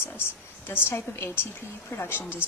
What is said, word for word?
This type of A T P production does